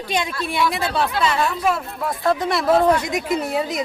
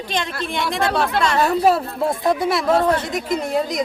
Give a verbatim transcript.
আর কিনে আনে বস্তা বস্তা তো মেম্বার হয়েছে কিনে দিয়ে